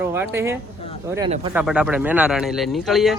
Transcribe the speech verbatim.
વાટે છે તો ને ફટાફટ આપણે મેનારાણી લઈને નીકળીએ